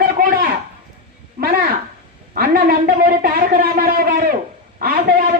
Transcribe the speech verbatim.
కూడా మన అన్న నందమూరి తారక రామారావు గారు ఆశయాలు